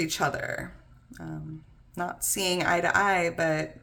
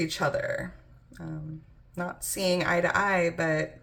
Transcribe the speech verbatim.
each other. Um, not seeing eye to eye, but